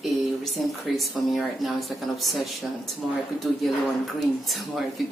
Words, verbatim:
a recent craze for me right now. It's like an obsession. Tomorrow I could do yellow and green. Tomorrow I could